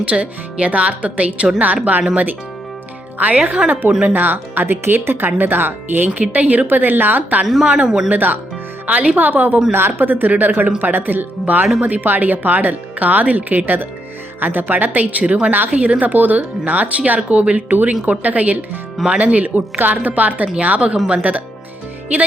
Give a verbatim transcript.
என்று யதார்த்தத்தை சொன்னார் பானுமதி. அழகான பொண்ணுனா அதுக்கேத்த கண்ணுதான், என்கிட்ட இருப்பதெல்லாம் தன்மானம் ஒண்ணுதான். அலிபாபாவும் நாற்பது திருடர்களும் படத்தில் பானுமதி பாடிய பாடல் காதில் கேட்டது. அந்த படத்தை சிறுவனாக இருந்தபோது நாச்சியார் கோவில் டூரிங் கொட்டகையில் மணலில் உட்கார்ந்து பார்த்த ஞாபகம் வந்தது.